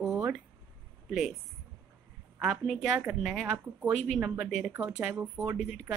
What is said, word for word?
Odd place. आपने क्या करना है, आपको कोई भी नंबर दे रखा हो, चाहे वो फोर डिजिट का